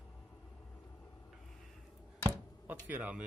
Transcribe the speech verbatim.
Otwieramy.